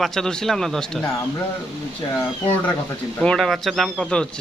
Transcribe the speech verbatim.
বাচ্চা ধরছিলাম না দশটা? না, আমরা পনেরোটার কথা চিন্তা। পনেরোটা বাচ্চার দাম কত হচ্ছে?